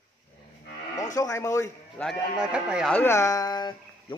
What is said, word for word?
Con số hai mươi là cho anh khách này ở uh,